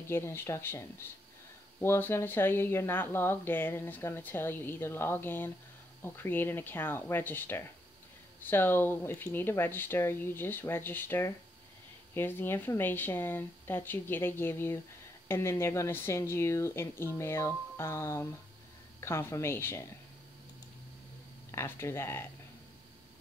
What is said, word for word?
get instructions. Well, it's going to tell you you're not logged in, and it's going to tell you either log in or create an account, register. So if you need to register, you just register. Here's the information that you get, they give you, and then they're going to send you an email um, confirmation after that.